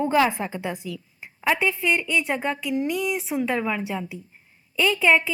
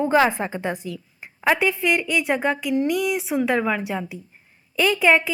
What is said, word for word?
ਉਗਾ ਸਕਦਾ ਸੀ ਅਤੇ ਫਿਰ ਇਹ ਜਗ੍ਹਾ ਕਿੰਨੀ ਸੁੰਦਰ ਬਣ ਜਾਂਦੀ। ਇਹ ਕਹਿ ਕੇ